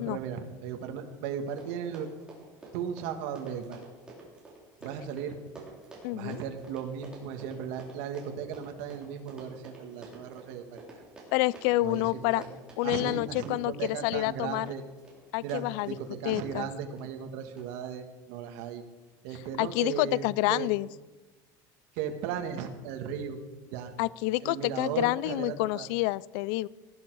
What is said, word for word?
Pernah, No. mira, Valledupar, Valledupar tiene, tú un sábado en Valledupar, vas a salir, vas a Ujú. hacer lo mismo de siempre. La, la discoteca nada más está en el mismo lugar de siempre, en la zona rosa de Valledupar. Pero es que No hay uno para, discoteca. uno en la Así, noche así cuando quiere discotecas salir a tan tomar, grandes, hay que mira, bajar discotecas así discotecas. grandes como hay en otras ciudades, no las hay. Este, no, Aquí discotecas eh, ¿qué, grandes. qué planes? El Río, ya. Aquí El discotecas Mirador, grandes y muy Caleta, conocidas, te digo.